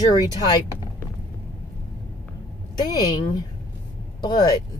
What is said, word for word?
luxury type thing, but